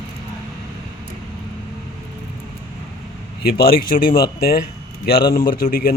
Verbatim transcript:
ये बारीक चूड़ी में आते हैं ग्यारह नंबर चूड़ी के